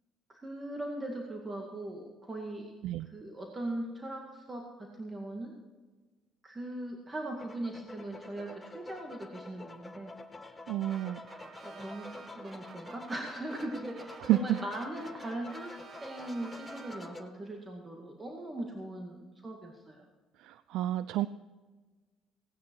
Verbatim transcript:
그런데도 불구하고 거의 네. 그 어떤 철학 수업 같은 경우는 그 하여간 그분이 지금은 저희 학교 총장으로도 계시는 분인데 어. 어 너무 너무 그런가? 근데 정말 많은 다른 한국생 친구들이 와서 들을 정도로 너무너무 좋은 수업이었어요. 아 정